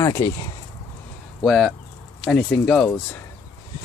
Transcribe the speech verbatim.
anarchy where anything goes.